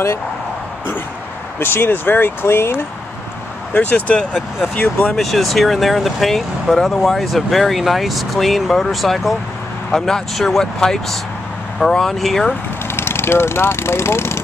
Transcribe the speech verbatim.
It. Machine is very clean. There's just a, a, a few blemishes here and there in the paint, but otherwise a very nice, clean motorcycle. I'm not sure what pipes are on here. They're not labeled.